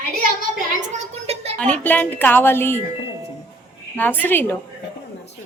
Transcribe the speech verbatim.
Money plant కావాలి నర్సరీలో.